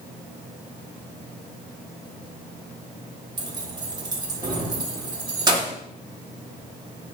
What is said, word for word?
(no speech)